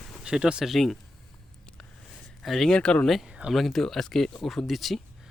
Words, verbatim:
সেটা হচ্ছে রিং। হ্যাঁ, রিংয়ের কারণে আমরা কিন্তু আজকে ওষুধ দিচ্ছি